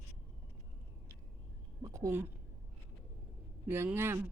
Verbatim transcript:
บักคุมเหลืองงาม